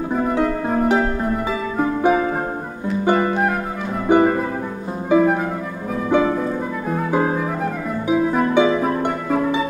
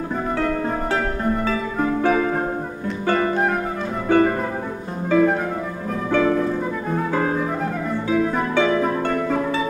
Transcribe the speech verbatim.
(no speech)